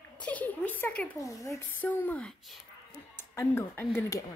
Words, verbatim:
We suck at pool, like so much. I'm going. I'm gonna get one.